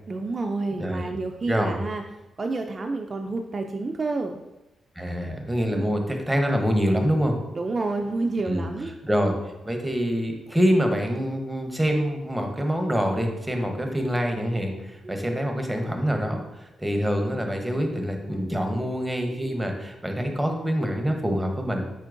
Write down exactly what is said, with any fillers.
Đúng rồi, Rồi, mà nhiều khi là rồi. ha, có nhiều tháng mình còn hụt tài chính cơ. À, có nghĩa là mua chắc tháng đó là mua nhiều lắm, đúng hông? Đúng rồi, mua nhiều Ừm, lắm. rồi, vậy thì khi mà bạn, ừm, ừm, xem một cái món đồ đi, xem một cái phiên live chẳng hạn, bạn xem thấy một cái sản phẩm nào đó, thì thường á là bạn sẽ quyết định là, ừm, chọn mua ngay khi mà bạn thấy có cái khuyến mãi nó phù hợp với mình.